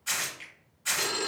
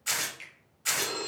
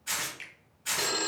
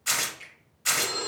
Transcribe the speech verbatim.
(no speech)